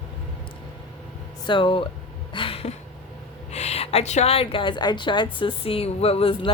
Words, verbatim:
So I tried, guys. I tried to see what was